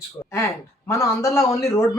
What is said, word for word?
and మనం అందరిలా only road